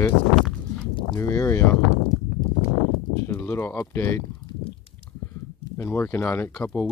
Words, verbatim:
New area. Just a little update. Been working on it a couple of weeks.